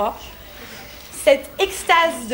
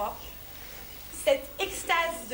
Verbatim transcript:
Cette extase de